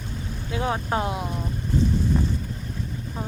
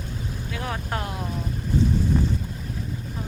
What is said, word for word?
내가 왔다.